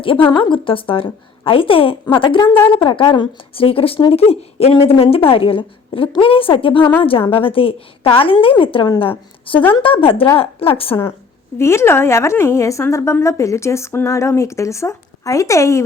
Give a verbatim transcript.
సత్యభామ గుర్తొస్తారు. అయితే మత గ్రంథాల ప్రకారం శ్రీకృష్ణుడికి ఎనిమిది మంది భార్యలు. రుక్మిణి, సత్యభామ, జాంబవతి, కాళింది, మిత్రవంద, సుదంత, భద్ర, లక్షణ. వీరిలో ఎవరిని ఏ సందర్భంలో పెళ్లి చేసుకున్నాడో మీకు తెలుసా? అయితే ఈ